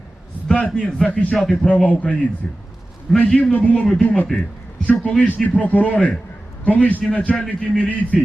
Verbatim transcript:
здатні захищати права українців. Наївно було би думати, що колишні прокурори, колишні начальники міліції